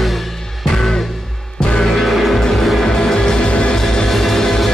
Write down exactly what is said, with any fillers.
(no speech)